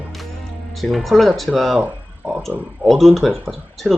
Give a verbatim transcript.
지금 컬러 자체가 어, 좀 어두운 톤에 속하죠. 채도